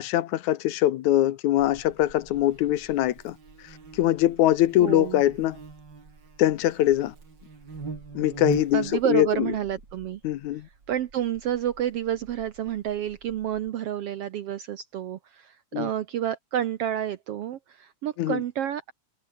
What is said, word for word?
अशा प्रकारचे शब्द किंवा अशा प्रकारचं मोटिव्हेशन ऐका किंवा जे पॉझिटिव्ह हो. लोक आहेत ना, त्यांच्याकडे जा. मी काही अगदी दिवसापूर्वी बरोबर एक म्हणालात तुम्ही. हं, हं. पण तुमचा जो काही दिवसभराचा म्हणता येईल, की मन भरवलेला दिवस असतो अ, हं, किंवा कंटाळा येतो. मग हं, कंटाळा